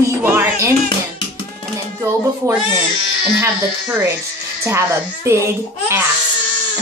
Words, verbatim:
you are in Him, and then go before Him and have the courage to have a big ask.